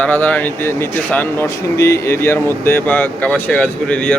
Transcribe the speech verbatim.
যারা যারা নিতে নিতে চান নরসিংদী এরিয়ার মধ্যে বা কাপাসিয়া গাজীপুর এরিয়ার